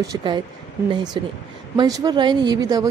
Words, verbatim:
शिकायत नहीं सुनी। महेश्वर राय ने यह भी दावा